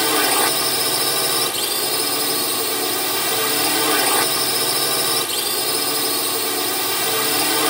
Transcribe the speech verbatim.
(no speech)